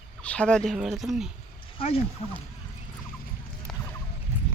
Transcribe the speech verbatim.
সাদা দিয়ে হবে এরকম নি।